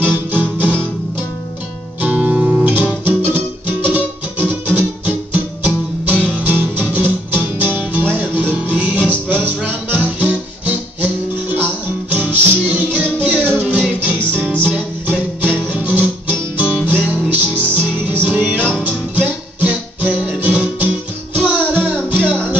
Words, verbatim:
Buzz round my head, ah, she can give me peace instead. Then she sees me off to bed. What I'm gonna